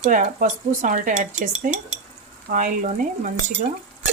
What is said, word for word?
పసుపు salt add చేస్తే ఆయిల్లోనే మంచిగా